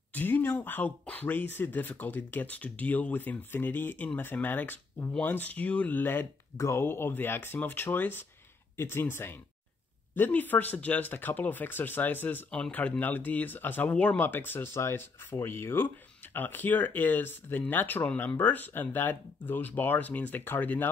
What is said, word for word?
Do you know how crazy difficult it gets to deal with infinity in mathematics once you let go of the axiom of choice? It's insane. Let me first suggest a couple of exercises on cardinalities as a warm-up exercise for you. Uh, here is the natural numbers, and that those bars means the cardinality